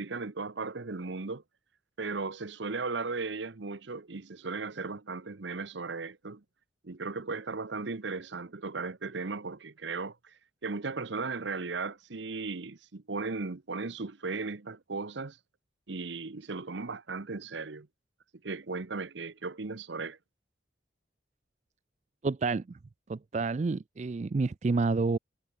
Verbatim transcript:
publican en todas partes del mundo, pero se suele hablar de ellas mucho y se suelen hacer bastantes memes sobre esto. Y creo que puede estar bastante interesante tocar este tema porque creo que muchas personas en realidad sí, sí ponen, ponen su fe en estas cosas y, y se lo toman bastante en serio. Así que cuéntame qué, qué opinas sobre esto. Total, total, eh, mi estimado